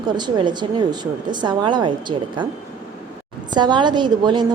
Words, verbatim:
കുറച്ച് വെളിച്ചെണ്ണ ഒഴിച്ചു കൊടുത്ത് സവാള വഴറ്റിയെടുക്കാം. സവാള ഇതുപോലെ ഒന്ന്